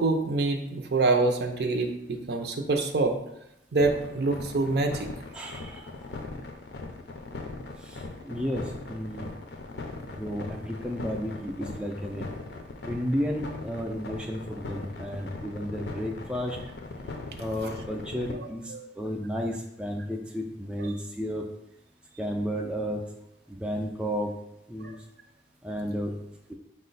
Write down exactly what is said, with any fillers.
Cook meat for hours until it becomes super soft. That looks so magic. Yes, mm, no, African barbecue is like an Indian uh, emotion for them, and even their breakfast uh, culture is uh, nice. Pancakes with milk, syrup, scrambled eggs, Bangkok, mm, and uh,